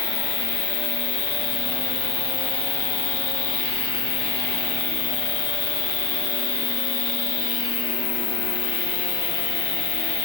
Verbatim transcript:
(no speech)